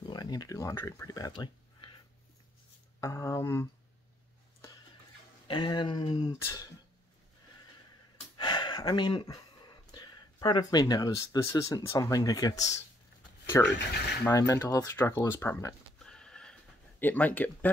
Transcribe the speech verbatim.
Ooh, I need to do laundry pretty badly. Um, and, I mean, part of me knows this isn't something that gets cured. My mental health struggle is permanent. It might get better